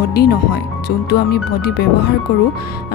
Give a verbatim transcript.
body নহয়, যোনটো আমি বডি ব্যৱহাৰ কৰোঁ